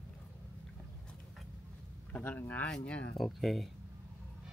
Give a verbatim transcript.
Cẩn thận ngã này nhá. Ok.